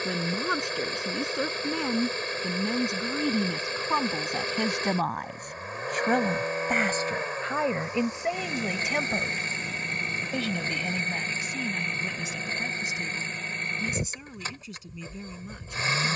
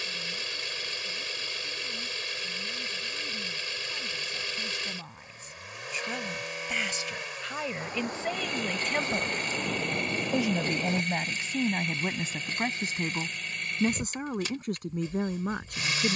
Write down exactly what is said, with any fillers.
When monsters usurp men, the men's greediness crumbles at his demise. Shriller, faster, higher, insanely tempoed. Vision of the enigmatic scene I had witnessed at the breakfast table necessarily interested me very much.